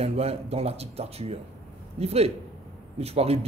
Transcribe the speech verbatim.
loin dans la dictature. Livré, nous soyons